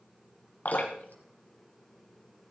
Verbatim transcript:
(no speech)